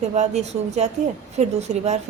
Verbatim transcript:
के बाद ये सूख जाती है, फिर दूसरी बार